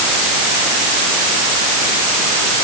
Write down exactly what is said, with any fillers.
(no speech)